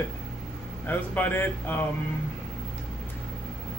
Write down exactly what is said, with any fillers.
That was about it. Um,